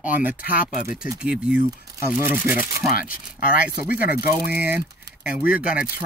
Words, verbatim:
on the top of it to give you a little bit of crunch. All right, so we're gonna go in and we're gonna try